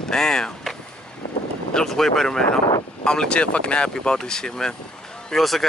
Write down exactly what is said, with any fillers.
Damn. It looks way better, man. I'm, I'm legit fucking happy about this shit, man. We also got